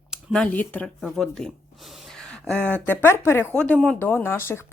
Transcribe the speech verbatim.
на літр води. Тепер переходимо до наших